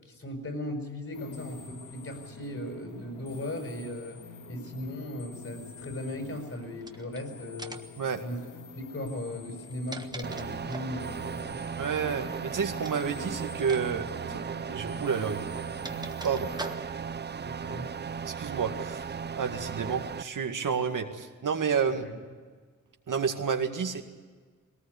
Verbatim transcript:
qui sont tellement divisés comme ça entre tous les quartiers euh, d'horreur et, euh, et sinon euh, c'est très américain ça, le, le reste, euh, ouais. les décors euh, de cinéma. Ouais, et tu sais ce qu'on m'avait dit c'est que... Je roule à l'œil. Pardon. Excuse-moi. Ah, décidément, je suis, je suis enrhumé. Non mais, euh... non, mais ce qu'on m'avait dit c'est...